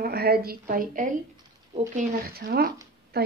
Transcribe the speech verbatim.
هذه طاي ال وكاينه اختها